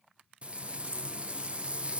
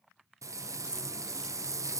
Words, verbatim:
(no speech)